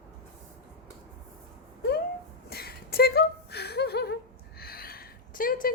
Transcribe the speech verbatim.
최고. 최고 최고.